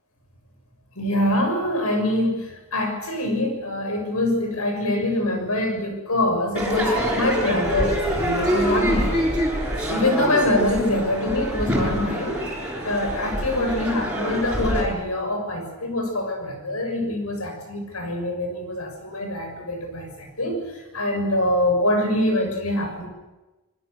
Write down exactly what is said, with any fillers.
Yeah, I mean, actually, uh, it was. It, I clearly remember it because it was for my brother's birthday, not mine. Even though my brother is younger to me, it was not mine. Uh, actually, what we had was the whole idea of bicycle was for my brother. He, he was actually crying, and then he was asking my dad to get a bicycle. And uh, what really eventually happened